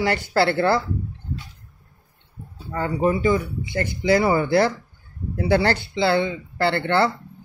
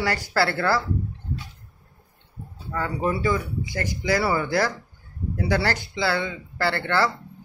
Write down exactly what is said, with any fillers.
Next paragraph, I am going to explain over there. In the next paragraph,